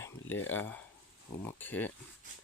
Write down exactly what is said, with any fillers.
mình lệ à một khé